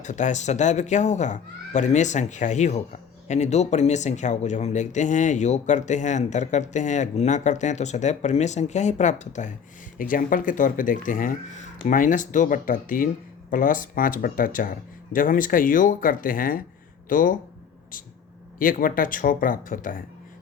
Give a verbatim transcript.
होता है सदैव क्या होगा, परिमेय संख्या ही होगा। यानी दो परिमेय संख्याओं को जब हम लिखते हैं, योग करते हैं, अंतर करते हैं या गुणा करते हैं तो सदैव परिमेय संख्या ही प्राप्त होता है। एग्जाम्पल के तौर पे देखते हैं माइनस दो बट्टा तीन प्लस पाँच बट्टा चार, जब हम इसका योग करते हैं तो एक बट्टा छः प्राप्त होता है।